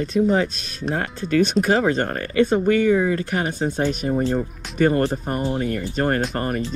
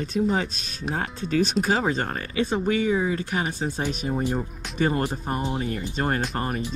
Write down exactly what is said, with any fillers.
Too much not to do some coverage on it. It's a weird kind of sensation when you're dealing with the phone and you're enjoying the phone and you